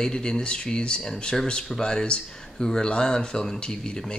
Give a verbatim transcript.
related industries and service providers who rely on film and T V to make